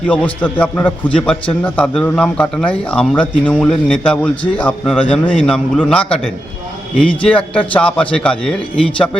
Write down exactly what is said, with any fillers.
কি অবস্থাতে আপনারা খুঁজে পাচ্ছেন না তাদেরও নাম কাটা নাই। আমরা তৃণমূলের নেতা বলছি আপনারা যেন এই নামগুলো না কাটেন। এই যে একটা চাপ আছে কাজের, এই চাপে